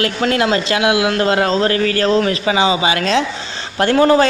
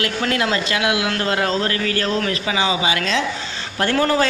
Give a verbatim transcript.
Click பண்ணி நம்ம சேனல்ல இருந்து வர ஒவ்வொரு வீடியோவும் மிஸ் பண்ணாம பாருங்க. பதிமூணு